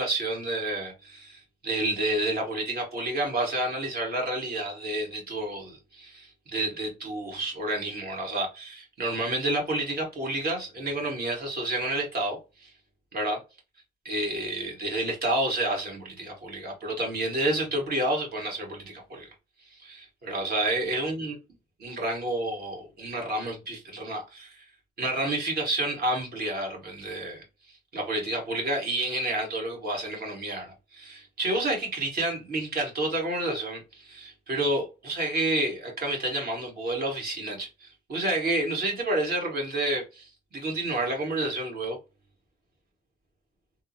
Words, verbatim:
de, de, de- de la política pública en base a analizar la realidad de, de tu, de, de tus organismos, ¿verdad? O sea, normalmente las políticas públicas en economía se asocian con el Estado, ¿verdad? Eh, desde el Estado se hacen políticas públicas, pero también desde el sector privado se pueden hacer políticas públicas, ¿verdad? O sea, es, es un, un rango, una rama, una, una ramificación amplia de repente de las políticas públicas y en general todo lo que pueda hacer en la economía, ¿verdad? Che, vos sabés que Cristian, me encantó esta conversación, pero vos sabés que acá me están llamando un poco de la oficina, che. Vos sabés que, no sé si te parece de repente de continuar la conversación luego.